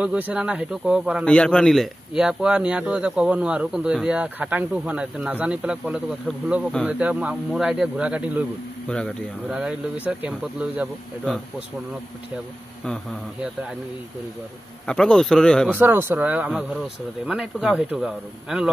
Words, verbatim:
গৈছে না হেতু কব পাৰা নাই ইয়াৰ পৰা নিলে ইয়াৰ পৰা নিয়াটো এটা কব নোৱাৰো কিন্তু এতিয়া খাটাংটো হোৱা নাই নাজানি পেলা কলে তো কথা ভুল হ'ব কিন্তু এতিয়া মোৰ আইডিয়া ঘোৰা কাটি লৈ গল ঘোৰা কাটি ঘোৰা কাটি লৈ গৈছে কেম্পত লৈ যাব এটো পোষ্টমৰ্টমত পঠিয়াব হ হ হেতে আনি কৰিব আৰু আপোনাক ওচৰৰে হয় ওচৰৰ ওচৰৰ আমাৰ ঘৰৰ ওচৰতে মানে এটো গাঁও হেতু গাঁও আৰু